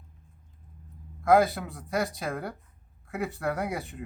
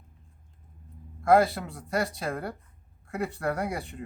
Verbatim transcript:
kayışımızı ters çevirip klipslerden geçiriyoruz.